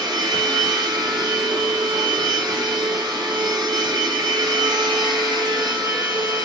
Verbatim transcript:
(no speech)